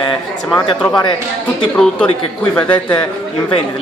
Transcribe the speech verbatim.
Eh, siamo andati a trovare tutti i produttori che qui vedete in vendita.